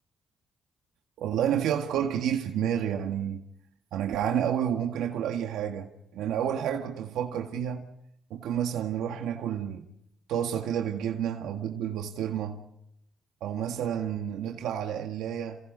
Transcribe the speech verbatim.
والله انا في افكار كتير في دماغي يعني. انا جعان قوي وممكن اكل اي حاجه. يعني انا اول حاجه كنت بفكر فيها ممكن مثلا نروح ناكل طاسه كده بالجبنه او بيض بالبسطرمه، او مثلا نطلع على قلايه